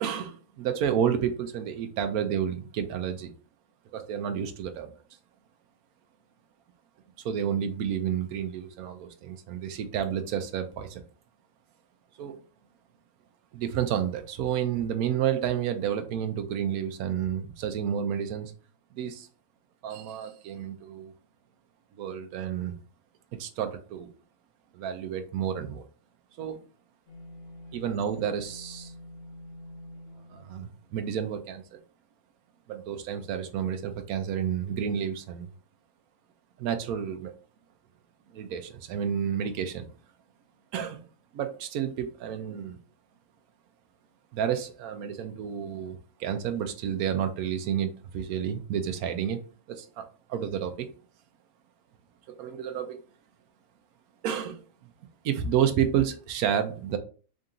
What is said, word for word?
That's why old people, when they eat tablet, they will get allergy because they are not used to the tablets. So they only believe in green leaves and all those things, and they see tablets as a poison. So difference on that. So in the meanwhile time, we are developing into green leaves and searching more medicines. This pharma came into world, and it started to evaluate more and more. So even now there is uh, medicine for cancer, but those times there is no medicine for cancer in green leaves and natural me- meditations. I mean medication, but still, people. I mean there is uh, medicine to cancer, but still they are not releasing it officially. They're just hiding it. That's uh, out of the topic. So coming to the topic, if those people share the